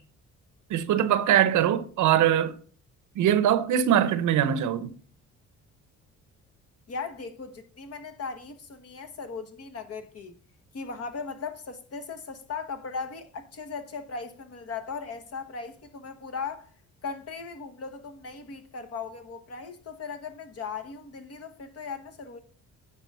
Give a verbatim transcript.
इसको तो पक्का ऐड करो। और ये बताओ किस मार्केट में जाना चाहोगे? यार देखो, जितनी मैंने तारीफ सुनी है सरोजनी नगर की, कि वहां पे मतलब सस्ते से सस्ता कपड़ा भी अच्छे से अच्छे प्राइस पे मिल जाता है, और ऐसा प्राइस कि तुम्हें पूरा कंट्री भी घूम लो तो तुम नहीं बीट कर पाओगे वो प्राइस। तो फिर अगर मैं जा रही हूँ दिल्ली, तो फिर तो यार मैं सरोजनी